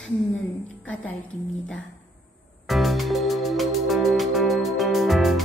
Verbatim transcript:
찾는 까닭입니다.